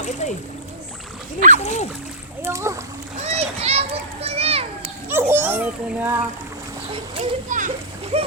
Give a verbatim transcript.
Ito eh. Sige, sige. Ayoko. Uy, awat ko na. Awat ko na. Ayun ka.